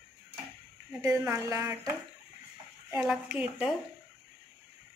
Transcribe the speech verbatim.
എന്നിട്ട് ഇത് നല്ലതായിട്ട് ഇളക്കിയിട്ട്